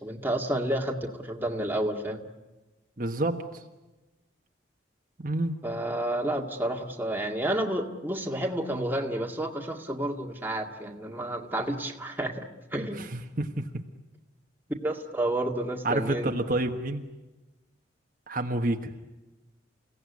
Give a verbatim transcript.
طب انت اصلا ليه اخدت القرار ده من الاول؟ فاهم. بالظبط. مم. فلا بصراحة بصراحة يعني انا ب- بص بحبه كمغني، بس هو كشخص برضه مش عارف يعني، ما اتعاملتش معاه. في يا اسطى برضه ناس عارف انت اللي تانيين. طيب مين؟ حمو بيكا.